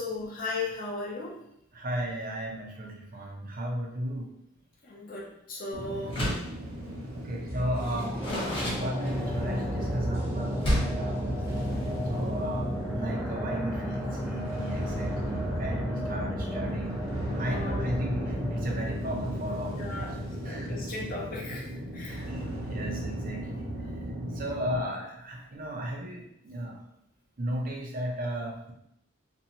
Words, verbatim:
So, hi, how are you? Hi, I am absolutely fine. How about you? I'm good. So, Okay, so uh, what we let's discuss on the so uh, like uh, why we feel sleepy exactly when we start studying. I know I think it's a very common for all the yeah, persons. interesting topic. Yes, exactly. So uh, you know, have you uh, noticed that? Uh,